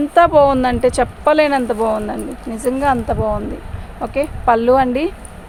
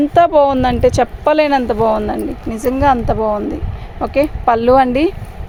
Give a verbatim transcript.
ఎంత బాగుందంటే చెప్పలేనంత బాగుందండి, నిజంగా అంత బాగుంది. ఓకే, పళ్ళు అండి,